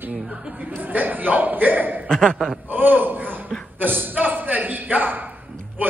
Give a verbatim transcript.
Mm. Y'all, yeah. Oh, God. The stuff that he got was